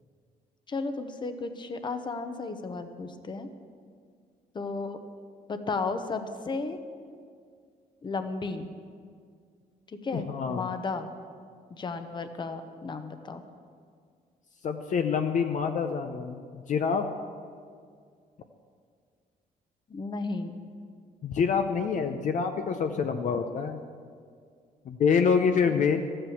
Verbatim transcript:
चलो तुमसे कुछ आसान सा ही सवाल पूछते हैं। तो बताओ, सबसे लंबी, ठीक है, हाँ। मादा जानवर का नाम बताओ। सबसे लंबी मादा जानवर, जिराफ। नहीं। जिराफ नहीं है, जिराफ ही तो सबसे लंबा होता है। बेल होगी फिर बेल।